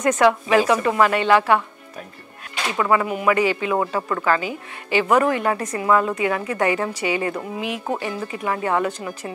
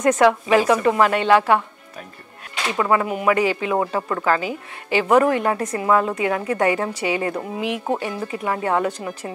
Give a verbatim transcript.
Sir welcome to మన ఇలాకా. Thank you. ఇప్పుడు మనం ఉమ్మడి ఏపీలో ఉన్నప్పుడు కానీ ఎవరు ఇలాంటి సినిమాలు తీయడానికి ధైర్యం చేయలేదు. మీకు ఎందుకు ఇట్లాంటి ఆలోచన వచ్చింది?